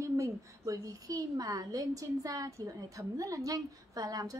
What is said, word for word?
như mình, bởi vì khi mà lên trên da thì loại này thấm rất là nhanh và làm cho